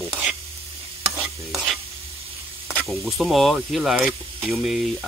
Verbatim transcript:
Okay. Kung gusto mo, if you like, you may